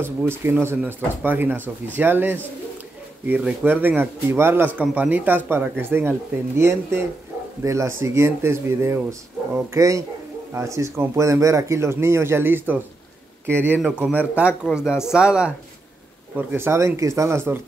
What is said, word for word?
Búsquenos en nuestras páginas oficiales y recuerden activar las campanitas para que estén al pendiente de los siguientes videos. Ok, así es como pueden ver aquí los niños ya listos queriendo comer tacos de asada porque saben que están las tortillas.